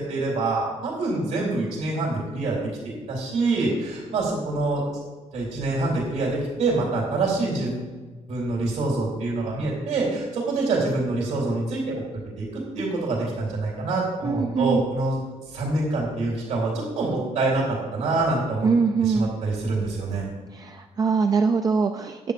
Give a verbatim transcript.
ていれば、多分全部いちねんはんでクリアできていたし、まあ、そこの、じゃいちねんはんでクリアできて、また新しい自分の理想像っていうのが見えて、そこでじゃあ自分の理想像について追っかけていくっていうことができたんじゃないかなと思うと、うんうん。このさんねんかんっていう期間はちょっともったいなかったななんて思っうんうん。てしまったりするんですよね。ああ、なるほど。え